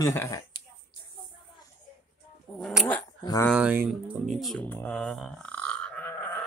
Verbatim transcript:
はい、こんにちは。